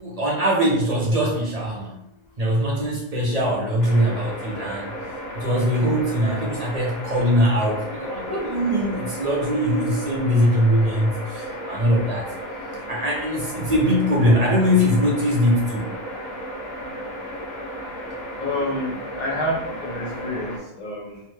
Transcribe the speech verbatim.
On average, it was just a shawarma. There was nothing special or luxury about it, and it was a whole thing. And people started calling her out. What do you mean it's luxury? You use the same basic ingredients and all of that. And and it's, it's a big problem. I don't know if you've noticed it too. Um, I have an experience. Um,